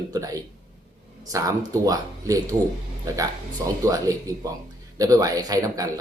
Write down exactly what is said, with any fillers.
ตัวใดสามตัวเลขทูปแล้วก็สองตัวเลขปิงปองได้ไปไหวใครน้ำกัน